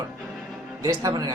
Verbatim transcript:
De esta manera